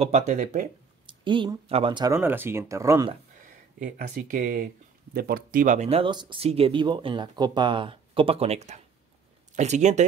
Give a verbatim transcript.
Copa T D P y avanzaron a la siguiente ronda. Eh, así que Deportiva Venados sigue vivo en la Copa, Copa Conecta. El siguiente